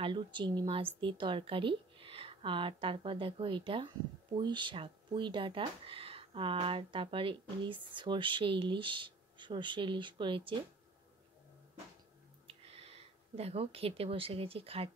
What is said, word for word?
আলুর চিংড়ি মাছ দিয়ে তরকারি। আর তারপর দেখো এটা পুঁই শাক, পুঁই ডাঁটা, আর তারপরে ইলিশ, সর্ষে ইলিশ, সর্ষে ইলিশ করেছে। দেখো খেতে বসে গেছি, খাট